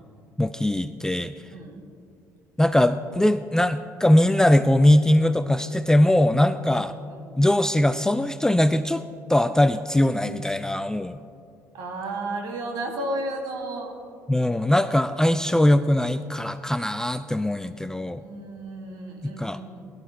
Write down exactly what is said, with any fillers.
も聞いて、なんか、で、なんかみんなでこうミーティングとかしてても、なんか上司がその人にだけちょっと当たり強ないみたいな、もあるよな、そういうの。う、もうなんか相性良くないからかなーって思うんやけど、うーん、うん、なんか、うん。